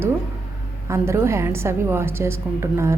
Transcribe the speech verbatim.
అందరూ హ్యాండ్స్ అవి వాష్ చేసుకుంటున్నారు.